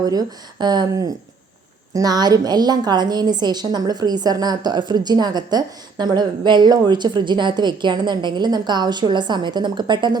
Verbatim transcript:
ഒരു നാരും എല്ലാം കളഞ്ഞതിന് ശേഷം നമ്മൾ ഫ്രീസറിനകത്ത് ഫ്രിഡ്ജിനകത്ത് നമ്മൾ വെള്ളം ഒഴിച്ച് ഫ്രിഡ്ജിനകത്ത് വെക്കുകയാണെന്നുണ്ടെങ്കിൽ നമുക്ക് ആവശ്യമുള്ള സമയത്ത് നമുക്ക് പെട്ടെന്ന്